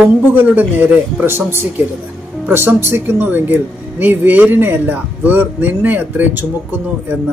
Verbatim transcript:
കൊമ്പുകളുടെ നേരെ പ്രശംസിക്കരുത്. പ്രശംസിക്കുന്നുവെങ്കിൽ നീ വേരിനെയല്ല വേർ നിന്നെ അത്രേ ചുമക്കുന്നു എന്ന്